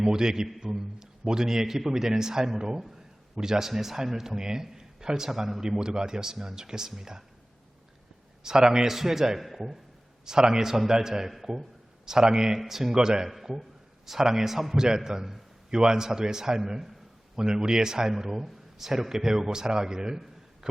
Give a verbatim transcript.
모두의 기쁨, 모든 이의 기쁨이 되는 삶으로 우리 자신의 삶을 통해 펼쳐가는 우리 모두가 되었으면 좋겠습니다. 사랑의 수혜자였고, 사랑의 전달자였고, 사랑의 증거자였고, 사랑의 선포자였던 요한 사도의 삶을 오늘 우리의 삶으로 새롭게 배우고 살아가기를